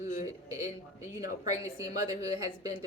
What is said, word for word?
and, you know, pregnancy and motherhood has been